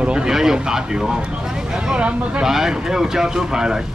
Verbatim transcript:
你要用大条哦。来，还有加猪排来。